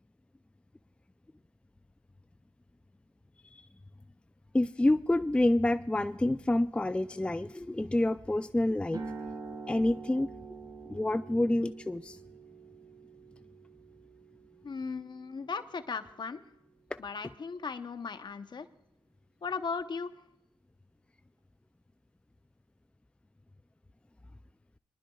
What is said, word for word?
If you could bring back one thing from college life into your personal life, anything, what would you choose? Hmm, that's a tough one, but I think I know my answer. What about you?